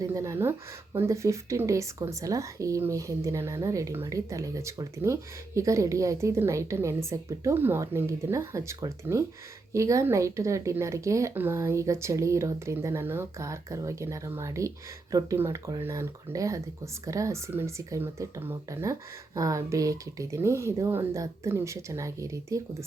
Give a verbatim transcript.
ಇದರಿಂದ ನಾನು ಒಂದು ಫಿಫ್ಟೀನ್ ಡೇಸ್ಗೊಂದ್ಸಲ ಈ ಮೆಹಂದಿನ ನಾನು ರೆಡಿ ಮಾಡಿ ತಲೆಗೆ ಹಚ್ಕೊಳ್ತೀನಿ. ಈಗ ರೆಡಿ ಆಯಿತು. ಇದು ನೈಟ್ ನೆನೆಸಕ್ಬಿಟ್ಟು ಮಾರ್ನಿಂಗ್ ಇದನ್ನು ಹಚ್ಕೊಳ್ತೀನಿ. ಈಗ ನೈಟ್ ಡಿನ್ನರ್ಗೆ ಈಗ ಚಳಿ ಇರೋದ್ರಿಂದ ನಾನು ಖಾರ ಖಾರವಾಗಿ ಏನಾರು ಮಾಡಿ ರೊಟ್ಟಿ ಮಾಡ್ಕೊಳ್ಳೋಣ ಅಂದ್ಕೊಂಡೆ. ಅದಕ್ಕೋಸ್ಕರ ಹಸಿಮೆಣಸಿಕಾಯಿ ಮತ್ತು ಟೊಮೊಟೊನ ಬೇಯಕ್ಕಿಟ್ಟಿದ್ದೀನಿ. ಇದು ಒಂದು ಹತ್ತು ನಿಮಿಷ ಚೆನ್ನಾಗಿ ಈ ರೀತಿ ಕುದಿಸ್